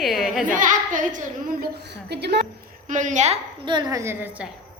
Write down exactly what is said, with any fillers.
ह्याचा आता विचारलं म्हणलं किती म्हणल्या दोन हजाराचा आहे.